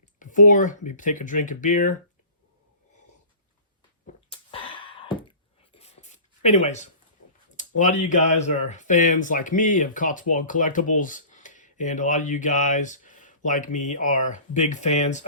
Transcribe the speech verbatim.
before, maybe take a drink of beer. Anyways, a lot of you guys are fans like me of Cotswold Collectibles, and a lot of you guys like me are big fans